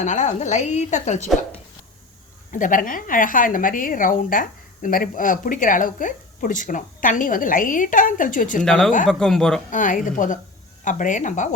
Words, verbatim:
அதனால் வந்து லைட்டாக தெளிச்சிக்கலாம். இதை பாருங்கள், அழகாக இந்த மாதிரி ரவுண்டாக இந்த மாதிரி பிடிக்கிற அளவுக்கு பிடிச்சிக்கணும். தண்ணி வந்து லைட்டாக தெளித்து வச்சுருக்கோம். இந்த அளவு பக்கம் போகிறோம். ஆ இது போதும். அப்படியே நம்ம